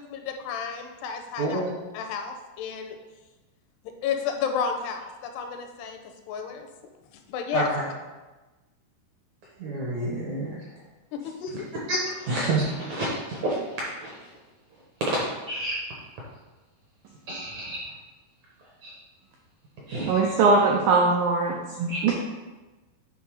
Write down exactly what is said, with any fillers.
the crime, tries to hide out a house, and it's the wrong house. That's all I'm gonna say, because spoilers. But yeah. Period. Well, we still haven't found Lawrence.